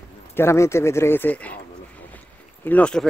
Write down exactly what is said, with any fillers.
chiaramente vedrete il nostro